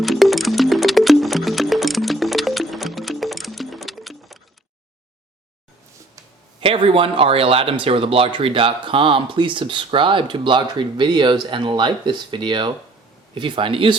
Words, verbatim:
Hey everyone, Ariel Adams here with the blog tree dot com. Please subscribe to Blog Tree videos and like this video if you find it useful.